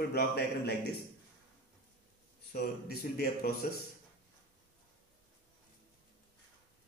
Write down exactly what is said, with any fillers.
block diagram like this. So this will be a process.